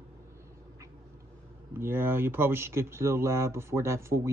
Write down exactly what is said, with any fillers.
Yeah, you probably should get to the lab before that full week.